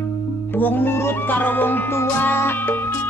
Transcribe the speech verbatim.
Wong nurut karo wong tua